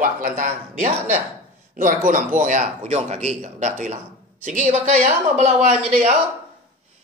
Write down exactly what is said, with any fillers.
Wak lantang dia dah nuar ko nampong ya kujong kaki dah tu hilang. Sigi bakai ya ma balawan jadi ya.